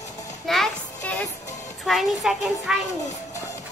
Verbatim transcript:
Next is twenty second timer.